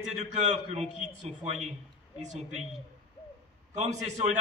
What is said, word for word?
C'est de cœur que l'on quitte son foyer et son pays. Comme ces soldats